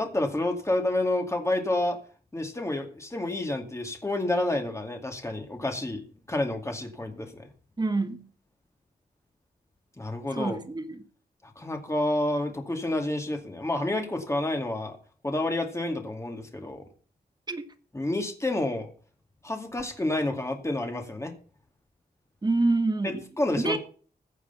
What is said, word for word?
だったらそれを使うためのバイトは、ね、してもよしてもいいじゃんっていう思考にならないのがね、確かにおかしい、彼のおかしいポイントですね。うん。なるほど。ね、なかなか特殊な人種ですね。まあ歯磨き粉使わないのはこだわりが強いんだと思うんですけど、にしても恥ずかしくないのかなっていうのはありますよね。うん。で、突っ込んだでしまっ